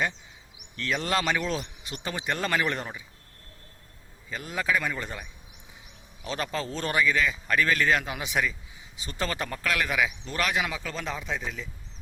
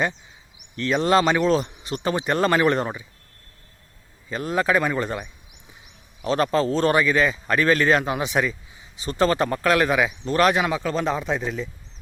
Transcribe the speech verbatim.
ಈ ಎಲ್ಲ ಮನೆಗಳು ಸುತ್ತಮುತ್ತ ಎಲ್ಲ ಮನೆಗಳಿದಾವೆ ನೋಡಿರಿ, ಎಲ್ಲ ಕಡೆ ಮನೆಗಳಿದ್ದಾವೆ. ಹೌದಪ್ಪ ಊರು ಹೊರಗಿದೆ ಅಡಿವೆಯಲ್ಲಿದೆ ಅಂತ ಅಂದ್ರೆ ಸರಿ, ಸುತ್ತಮುತ್ತ ಮಕ್ಕಳೆಲ್ಲಿದ್ದಾರೆ, ನೂರಾರು ಜನ ಮಕ್ಕಳು ಬಂದು ಆಡ್ತಾಯಿದ್ರು ಇಲ್ಲಿ.